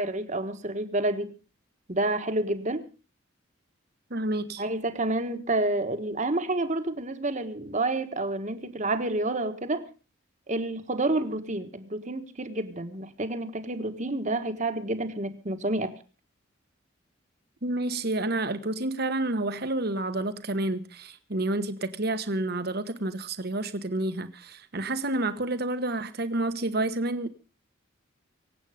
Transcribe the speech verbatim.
رغيف او نص رغيف بلدي، ده حلو جدا. فهماكي. عايزة كمان ت... اهم حاجة برضو بالنسبة للدايت او ان انتي تلعبي الرياضة وكده، الخضار والبروتين. البروتين كتير جدا، محتاجة انك تاكلي بروتين، ده هيساعدك جدا في انك تنظمي اكل. ماشي، انا البروتين فعلا هو حلو للعضلات كمان، يعني وانتي بتاكليه عشان عضلاتك ما تخسريهاش وتبنيها. انا حاسه ان مع كل ده برضو هحتاج مالتي فيتامين.